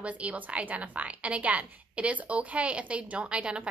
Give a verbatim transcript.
was able to identify. And again, it is okay if they don't identify